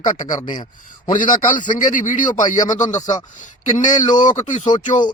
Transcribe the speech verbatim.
ਘੱਟ ਕਰਦੇ ਆ। ਹੁਣ ਜਿੱਦਾਂ ਕੱਲ ਸਿੰਘੇ ਦੀ ਵੀਡੀਓ ਪਾਈ ਆ, ਮੈਂ ਤੁਹਾਨੂੰ ਦੱਸਾਂ ਕਿੰਨੇ ਲੋਕ, ਤੁਸੀਂ ਸੋਚੋ